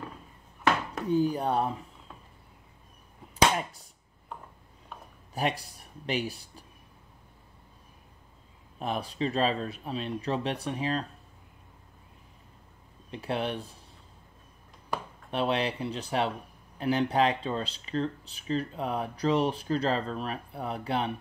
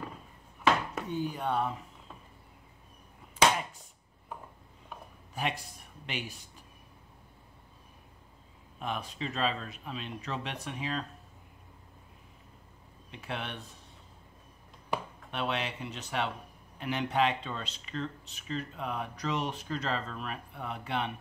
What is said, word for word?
the uh, hex, the hex-based uh, screwdrivers, I mean drill bits in here, because that way I can just have an impact or a screw, screw uh, drill screwdriver uh, gun